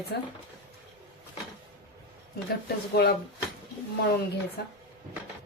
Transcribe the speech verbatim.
घट्टच गोळा मळून घ्यायचा.